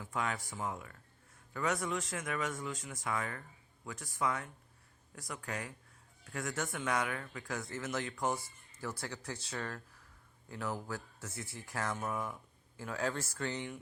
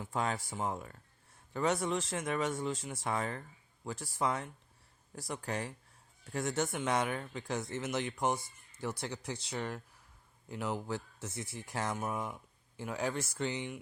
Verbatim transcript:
five smaller. The resolution, their resolution is higher, which is fine. It's okay, because it doesn't matter, because even though you post, you'll take a picture, you know, with the Z T E camera, you know, every screen